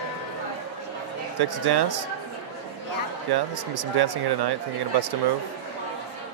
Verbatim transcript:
Take to dance? Yeah. Yeah, there's going to be some dancing here tonight. Think you're going to bust a move?